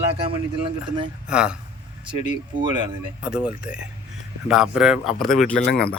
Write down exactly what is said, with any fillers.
ാക്കാൻ വേണ്ടിട്ടെല്ലാം കിട്ടുന്ന ആ ചെടി പൂവുകളാണല്ലേ അതുപോലത്തെ അപ്പുറത്തെ വീട്ടിലെല്ലാം കണ്ട